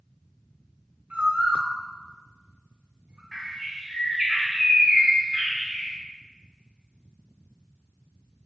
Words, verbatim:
(no speech)